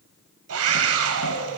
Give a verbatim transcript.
(no speech)